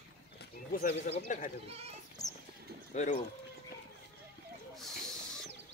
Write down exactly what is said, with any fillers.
भुसा बिसा पनि खान्छ त्यो मेरो